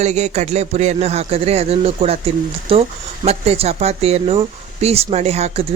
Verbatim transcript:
ಗಳಿಗೆ ಕಡಲೆ ಪುರಿಯನ್ನು ಹಾಕಿದ್ರೆ ಅದನ್ನು ಕೂಡ ತಿಂತು ಮತ್ತೆ ಚಪಾತಿಯನ್ನು ಪೀಸ್ ಮಾಡಿ ಹಾಕಿದ್ವಿ.